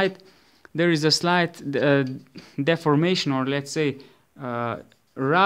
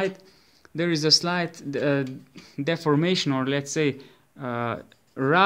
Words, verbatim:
there is a slight uh, deformation, or let's say uh,